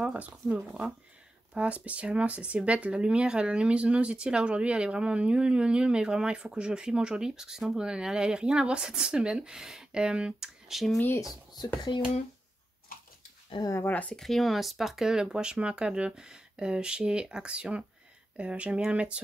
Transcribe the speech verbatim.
Est-ce qu'on le voit? Pas spécialement, c'est bête, la lumière, la luminosité là aujourd'hui elle est vraiment nulle, nulle, nulle, mais vraiment il faut que je filme aujourd'hui parce que sinon vous n'allez rien avoir cette semaine. Euh, J'ai mis ce crayon, euh, voilà, ces crayons Sparkle Poashmark de euh, chez Action. Euh, J'aime bien le mettre sur